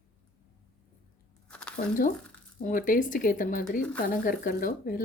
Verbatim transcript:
கொஞ்சம் உங்கள் டேஸ்ட்டுக்கு ஏற்ற மாதிரி பனங்கற்கண்டோ